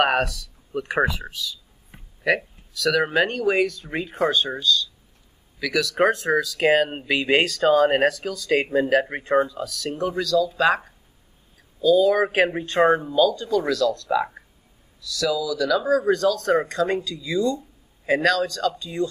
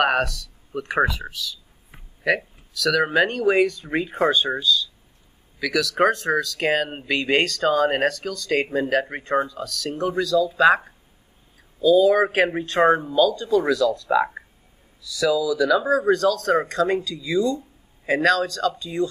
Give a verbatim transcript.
class with cursors. Okay? So there are many ways to read cursors, because cursors can be based on an S Q L statement that returns a single result back, or can return multiple results back. So the number of results that are coming to you, and now it's up to you